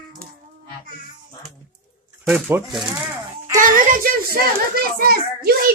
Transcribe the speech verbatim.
Play book game. Dad, look at your shirt. Look what it says. You eat